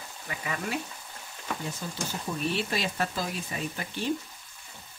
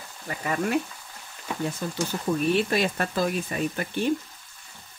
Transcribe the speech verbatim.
la carne. Ya soltó su juguito, ya está todo guisadito aquí.